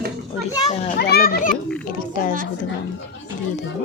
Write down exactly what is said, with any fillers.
ওদিকটা গেল দিতে, এদিকটা আসবে তখন দিয়ে দেবো।